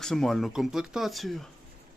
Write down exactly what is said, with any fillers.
Максимальну комплектацію.